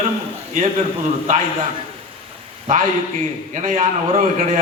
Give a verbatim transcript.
ஏற்பெடுப்பது ஒரு தாய் தான். தாய்க்கு இணையான உறவு கிடையாது.